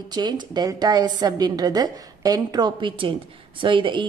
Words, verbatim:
change, delta S அப்படின்றது entropy change. So இது